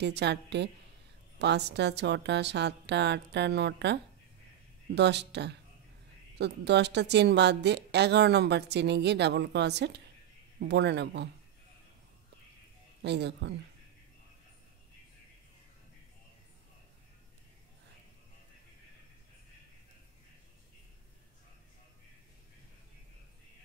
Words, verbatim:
তিনটে চারটে পাঁচটা ছটা সাতটা আটটা নটা দশটা। তো দশটা চেন বাদ দিয়ে এগারো নম্বর চেনে গিয়ে ডাবল ক্রোশেট বুনে নেব। এই দেখুন